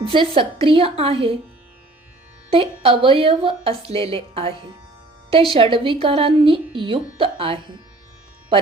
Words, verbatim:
जे सक्रिय आहे ते अवयव असलेले आहे, ते षड्विकारांनी युक्त आहे.